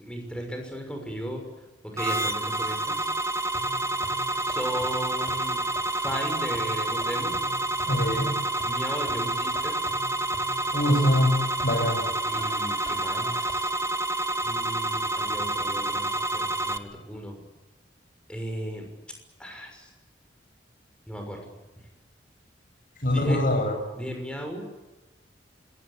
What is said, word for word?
mis tres canciones como que yo, ok, actualmente son estas, son Fine de Lemon, eh, Meow de Young Sister, Usa, bacán. y ¿qué más? Mm, había otro, había otro, había otro, uno. Eh, ah, no me acuerdo. No te Dije, acuerdas ahora. dije Meow,